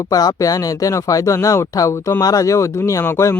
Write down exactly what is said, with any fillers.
ઉપર આપે અને તેનો ફાયદો ન ઉઠાવવું તો મારા જેવો દુનિયામાં કોઈ